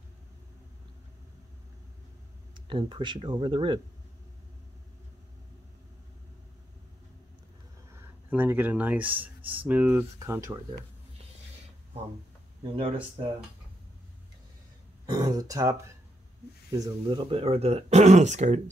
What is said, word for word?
and push it over the rib. And then you get a nice smooth contour there. Um, you'll notice the the top is a little bit, or the skirt